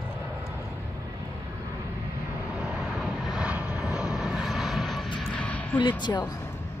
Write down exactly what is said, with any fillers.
Улетел.